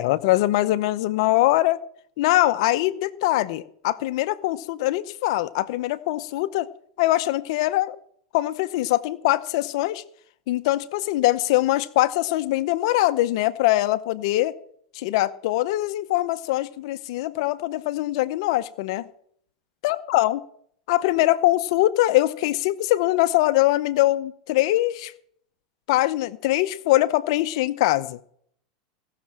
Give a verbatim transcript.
Ela atrasa mais ou menos uma hora. Não, aí detalhe, a primeira consulta, eu nem te falo, a primeira consulta, aí eu achando que era, como eu falei assim, só tem quatro sessões, então, tipo assim, deve ser umas quatro sessões bem demoradas, né, para ela poder tirar todas as informações que precisa para ela poder fazer um diagnóstico, né? Tá bom. A primeira consulta, eu fiquei cinco segundos na sala dela, ela me deu três páginas, três folhas para preencher em casa.